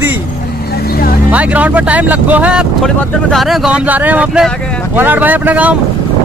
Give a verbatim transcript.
भाई ग्राउंड पर टाइम लग गो है, थोड़ी बहुत देर में जा रहे हैं, गाँव जा रहे हैं हम अपने। वराट भाई अपने गाँव